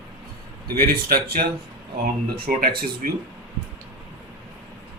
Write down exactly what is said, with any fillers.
the very structure on the short axis view.